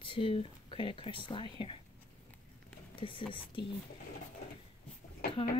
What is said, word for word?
to credit card slot here. This is the card.